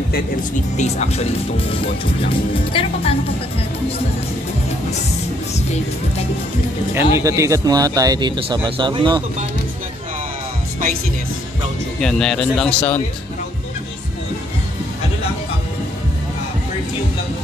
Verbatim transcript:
and sweet taste actually itong gochujang. Pero paano kapag gusto na? Yan, ikat-ikat muna tayo dito sa bazaar, no? To balance that uh, spiciness, brown sugar. Yan, meron lang sound. Ano lang, pang uh, perfume lang.